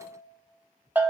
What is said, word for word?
(no speech)